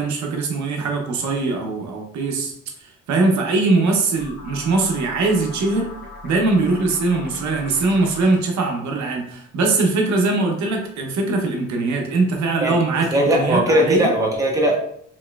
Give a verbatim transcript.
مش فاكر اسمه ايه، حاجه قصي او او قيس، فاهم؟ فاي ممثل مش مصري عايز يتشهر دايما بيروح للسينما المصريه، لان يعني السينما المصريه متشافه على مدار العالم. بس الفكره زي ما قلت لك، الفكره في الامكانيات. انت فعلا لو معاك لا لا، هو كده كده هو كده كده